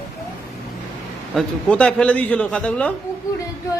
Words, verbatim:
আচ্ছা, কোথায় ফেলে দিয়েছিল খাতাগুলো? পুকুরে।